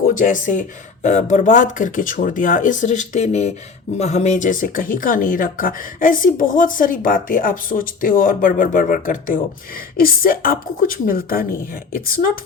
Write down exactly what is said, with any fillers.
को जैसे बर्बाद करके छोड़ दिया, इस रिश्ते ने हमें जैसे कहीं का नहीं रखा। ऐसी बहुत सारी बातें आप सोचते हो और बड़बड़ बड़बड़ करते हो, इससे आपको कुछ मिलता नहीं है। It's not